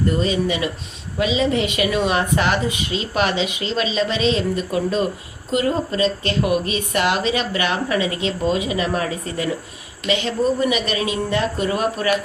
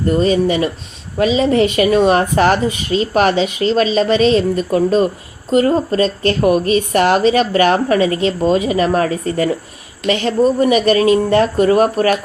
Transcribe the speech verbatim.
ಎಂದನು. ವಲ್ಲಭೇಶನು ಆ ಸಾಧು ಶ್ರೀಪಾದ ಶ್ರೀವಲ್ಲಭರೇ ಎಂದುಕೊಂಡು ಕುರುವಪುರಕ್ಕೆ ಹೋಗಿ ಸಾವಿರ ಬ್ರಾಹ್ಮಣರಿಗೆ ಭೋಜನ ಮಾಡಿಸಿದನು. ಮೆಹಬೂಬ್ ನಗರಿನಿಂದ ಕುರುವಪುರ